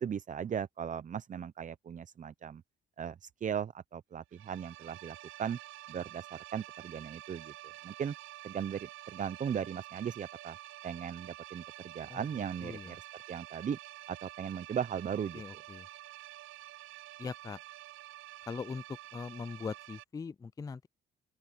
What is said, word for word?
itu bisa aja kalau Mas memang kayak punya semacam, eee, skill atau pelatihan yang telah dilakukan berdasarkan pekerjaannya itu gitu. Mungkin tergan dari tergantung dari Masnya aja sih apakah pengen dapetin Oh pekerjaan yang gitu ya. mirip-mirip seperti yang tadi atau pengen mencoba hal baru Oke gitu. oke. Iya Kak, kalau untuk, eee, membuat C V mungkin nanti